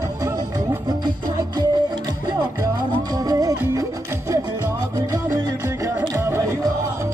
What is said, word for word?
(no speech)